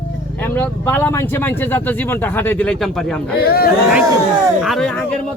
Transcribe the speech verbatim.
আমরা বালা মানছে মানছে যাতে জীবনটা হাঁটাই দিলাইতাম পারি আমরা। আর ওই আগের